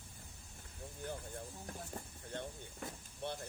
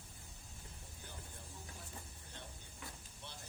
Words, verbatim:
บางทีเราขยับขยับอีกว่าข